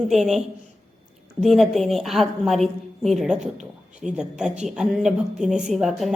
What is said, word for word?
चिंतेने दीनतेने हाक मारीत मी रडत होतो. श्री दत्ताची अनन्य भक्तीने सेवा करणारी